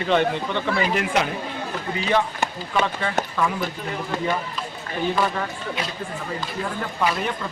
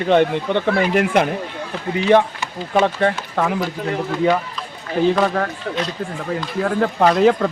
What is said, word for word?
ഇപ്പോൾ ഇതൊക്കെ മെയിൻ്റെനൻസ് ആണ്. ഇപ്പോൾ പുതിയ പൂക്കളൊക്കെ സ്ഥാനം പിടിച്ചിട്ടുണ്ട്, പുതിയ തൈകളൊക്കെ എടുത്തിട്ടുണ്ട്. അപ്പോൾ എൻ സി ആറിൻ്റെ പഴയ